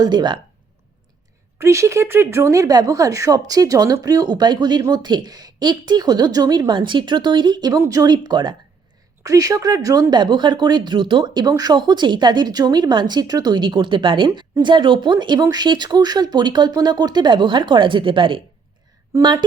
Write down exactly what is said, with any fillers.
দেওয়া। কৃষিক্ষেত্রে ড্রোনের ব্যবহার সবচেয়ে জনপ্রিয় উপায়গুলির মধ্যে একটি হলো জমির মানচিত্র তৈরি এবং জরিপ করা। কৃষকরা ড্রোন ব্যবহার করে দ্রুত এবং সহজেই তাদের জমির মানচিত্র তৈরি করতে পারেন, যা রোপণ এবং সেচ কৌশল পরিকল্পনা করতে ব্যবহার করা যেতে পারে। মাটি